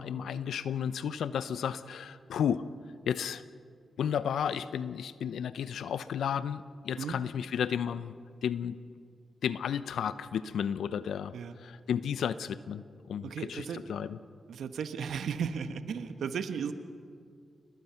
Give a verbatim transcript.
Im eingeschwungenen Zustand, dass du sagst: „Puh, jetzt wunderbar, ich bin ich bin energetisch aufgeladen, jetzt Mhm. kann ich mich wieder dem ähm, dem dem Alltag widmen oder der Ja. dem Diesseits widmen“, um Okay, kitschig zu tats bleiben. tatsächlich tatsächlich ist